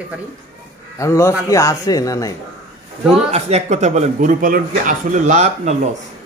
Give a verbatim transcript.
আর loss কি আছে না নাই? গরু আসলে এক কথা বলেন, গরু পালন কি আসলে লাভ না লস?